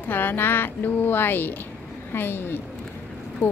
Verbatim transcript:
ธารณะด้วยให้